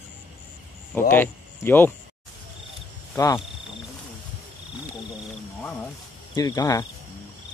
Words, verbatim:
Ok, vô. Có không? Không, không còn nhỏ hả? Chứ được hả?